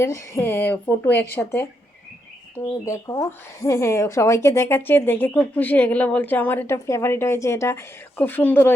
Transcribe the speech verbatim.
Photo একসাথে। তো দেখো সবাইকে দেখাচ্ছে, দেখে খুব খুশি হয়ে গেলো, বলছে আমার এটা ফেভারিট হয়েছে, এটা খুব সুন্দর।